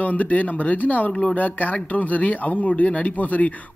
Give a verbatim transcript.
வந்துட்டு நம்ம ரெஜினா அவர்களோட கேரக்டரும் சரி அவங்களுடைய நடிப்பும் சரி